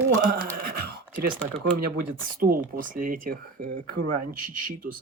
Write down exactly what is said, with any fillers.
Вау! Интересно, какой у меня будет стул после этих э, кранчи читус.